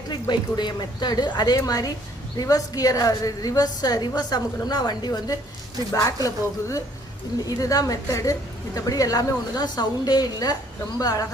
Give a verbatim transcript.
Electric பைக்குடைய method. அதே மாதிரி reverse gear reverse reverse அமுக்கணும்னா வண்டி வந்து இப்படி பேக்கில் போகுது. இதுதான் மெத்தடு. மற்றபடி எல்லாமே ஒன்று தான், சவுண்டே இல்லை, ரொம்ப அழகாக